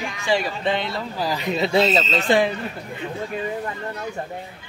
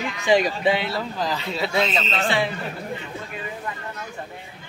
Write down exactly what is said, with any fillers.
C gặp D lắm mà D gặp lại C.